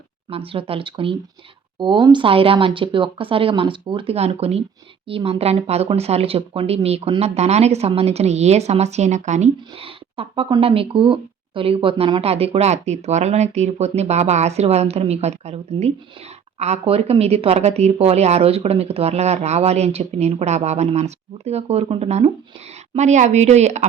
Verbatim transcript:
మనసులో తలుచుకొని ఓం సాయిరామ్ అని చెప్పి ఒక్కసారిగా మనస్ఫూర్తిగా అనుకుని ఈ మంత్రాన్ని పదకొండు సార్లు చెప్పుకోండి. మీకున్న ధనానికి సంబంధించిన ఏ సమస్య అయినా కానీ తప్పకుండా మీకు తొలగిపోతుంది అనమాట. అది కూడా అతి త్వరలోనే తీరిపోతుంది. బాబా ఆశీర్వాదంతో మీకు అది కలుగుతుంది. ఆ కోరిక మీది త్వరగా తీరిపోవాలి, ఆ రోజు కూడా మీకు త్వరగా రావాలి అని చెప్పి నేను కూడా ఆ బాబాని మనస్ఫూర్తిగా కోరుకుంటున్నాను. మరి ఆ వీడియో